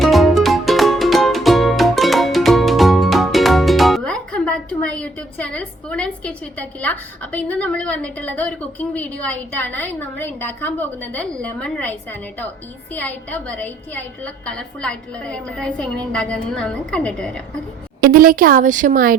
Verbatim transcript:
back to my YouTube channel Spoon and Sketch with Akila. അപ്പോൾ ഇന്ന് നമ്മൾ വന്നിട്ടുള്ളത് ഒരു കുക്കിംഗ് വീഡിയോ ആയിട്ടാണ്. നമ്മൾ ഉണ്ടാക്കാൻ പോകുന്നത് ലെമൺ റൈസ് ആണ് ട്ടോ. ഈസി ആയിട്ട് വെറൈറ്റി ആയിട്ടുള്ള കളർഫുൾ ആയിട്ടുള്ള ലെമൺ റൈസ് എങ്ങനെ ഉണ്ടാക്കാമെന്നാണ് കണ്ടിട്ട് വരാം. ഓക്കേ. ഇതിലേക്ക് ആവശ്യമായ